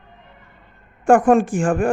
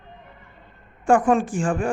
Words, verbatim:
তখন কি হবে?